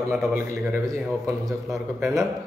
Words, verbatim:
गर्न double click गरेपछि यहाँ ओपन हुन्छ फ्लावरको प्यानल।